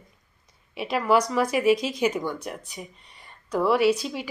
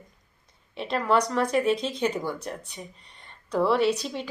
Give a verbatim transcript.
এটা মচমচে দেখেই খেতে মন চাচ্ছে। তো রেসিপিটা